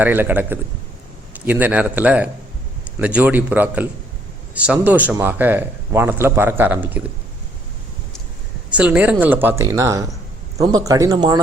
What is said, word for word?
தரையில் கிடக்குது. இந்த நேரத்தில் இந்த ஜோடி புறாக்கள் சந்தோஷமாக வானத்தில் பறக்க ஆரம்பிக்குது. சில நேரங்களில் பார்த்தீங்கன்னா ரொம்ப கடினமான